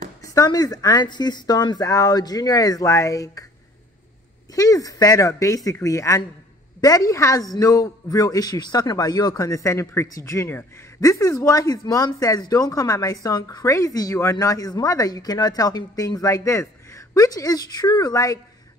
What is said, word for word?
Stormi's auntie storms out. Junior is like, he's fed up basically, and Betty has no real issue. She's talking about you're a condescending prick to Junior. This is what his mom says. Don't come at my son crazy. You are not his mother. You cannot tell him things like this. Which is true. Like,